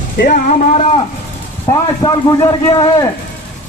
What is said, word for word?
ये हमारा पांच साल गुजर गया है,